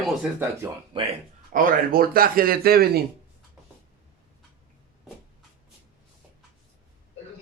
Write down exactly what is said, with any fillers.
Vemos esta acción. Bueno, ahora el voltaje de Thevenin.